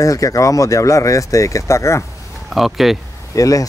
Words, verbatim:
Es el que acabamos de hablar, este que está acá. Ok. Él es